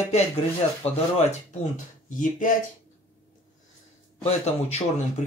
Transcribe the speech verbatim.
Опять грозят подорвать пункт Е пять, поэтому черным